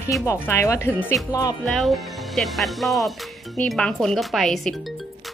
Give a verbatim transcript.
ที่บอกทรายว่าถึงสิบรอบแล้วเจ็ดแปดรอบนี่บางคนก็ไปสิบ